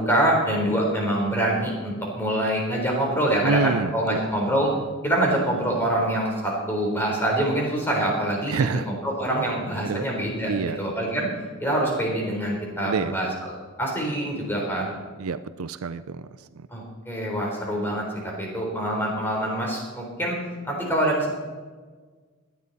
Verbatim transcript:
Peka dan dua memang berani untuk mulai ngajak ngobrol ya, kadang kan Mmm. kalau ngajak ngobrol, kita ngajak ngobrol orang yang satu bahasa aja mungkin susah ya, apalagi ngajak ngobrol orang yang Iya bahasanya beda iya. gitu, apalagi kan kita harus pede dengan kita Pede. berbahasa asing juga kan. Iya betul sekali itu Mas, mmm. Oke, wah seru banget sih tapi itu pengalaman-pengalaman Mas, mungkin nanti kalau ada kese